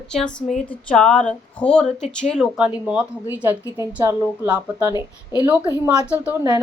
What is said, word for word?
ਬੱਚਿਆਂ ਸਮੇਤ ਚਾਰ ਹੋਰ ਤੇ ਛੇ ਲੋਕਾਂ ਦੀ ਮੌਤ ਹੋ ਗਈ, ਜਦਕਿ ਤਿੰਨ ਚਾਰ ਲੋਕ ਲਾਪਤਾ ਨੇ। ਇਹ ਲੋਕ ਹਿਮਾਚਲ ਤੋਂ ਨੈਣਾ